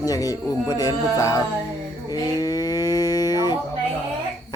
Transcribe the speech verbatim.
อย่างนี้อุ้มเพื่อนเห็นผู้สาวเออ